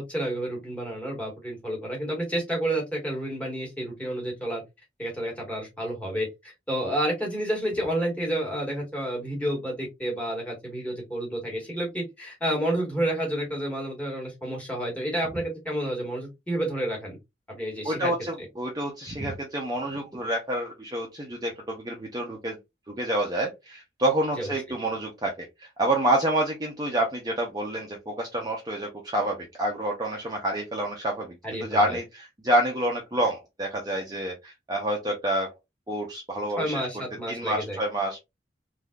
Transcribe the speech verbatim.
হচ্ছে না ওইভাবে রুটিন বানানোর বা রুটিন ফলো করা। কিন্তু আপনি চেষ্টা করে যাচ্ছেন একটা রুটিন বানিয়ে সেই রুটিন অনুযায়ী চলার। সেক্ষেত্রে দেখা যাচ্ছে আপনার ভালো হবে। তো আরেকটা জিনিস আসলে যে অনলাইন থেকে যা আ দেখা যাচ্ছে আ ভিডিও বা দেখতে বা দেখা যাচ্ছে ভিডিও যে কোর্স গুলো থাকে সেগুলো কি আ মনোযোগ ধরে রাখার জন্য একটা যে মাঝে মধ্যে অনেক সমস্যা হয়। তো এটা আপনার ক্ষেত্রে কেমন হয় যে মনোযোগ কিভাবে ধরে রাখেন? আপনি এই যে ওইটা শিখার হচ্ছে ক্ষেত্রে? ওইটা হচ্ছে শেখার ক্ষেত্রে মনোযোগ ধরে রাখার বিষয় হচ্ছে যদি একটা টপিকের ভিতরে ঢুকে ঢুকে যাওয়া যায়, তখন জি, হচ্ছে একটু অবশ্যই। মনোযোগ থাকে। আবার মাঝে, মাঝে কিন্তু ওই যে আপনি যেটা বললেন যে ফোকাসটা নষ্ট হয়ে যায় খুব স্বাভাবিক। আগ্রহটা অনেক সময় হারিয়ে ফেলা অনেক স্বাভাবিক। যেহেতু হারিয়ে ফেলা জার্নি হয়। জার্নি গুলো অনেক লং। দেখা যায় যে আ হয়তো একটা কোর্স ভালোভাবে ছয় শেষ মাস সাত করতে মাস তিন মাস লেগে যায়। ছয় মাস